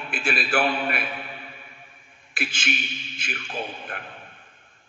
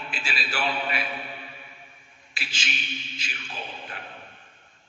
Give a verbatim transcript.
e delle donne che ci circondano.